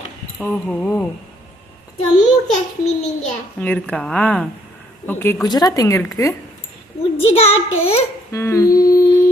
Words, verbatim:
ஓஹோ, ஜம்மு காஷ்மீர் இங்க அங்க இருக்கா? ஓகே, குஜராத் எங்க இருக்கு? குஜராத்